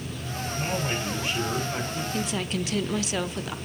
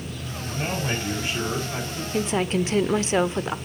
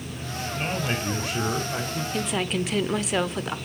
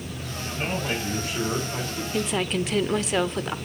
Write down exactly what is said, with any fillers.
Now, my dear sir, I... Hence I content myself with